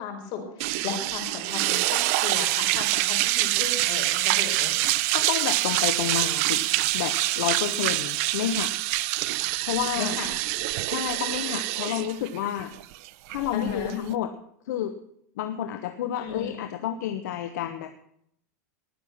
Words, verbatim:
ความสุขและความสัมพันธ์ในครอบครัวค่ะความสัมพันธ์ที่ดีขึ้นเออโอ้โฮก็ต้องแบบตรงไปตรงมาสิแบบร้อยเปอร์เซ็นต์ไม่หักเพราะว่าไม่หักใช่ต้องไม่หักเพราะเรารู้สึกว่า ถ้าเราไม่รู้ทั้งหมดคือบางคนอาจจะพูดว่าอืเอ้ยมอาจจะต้องเกรงใจกันแบบ